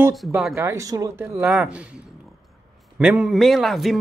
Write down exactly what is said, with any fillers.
Bagay sou lotel la. Même la vie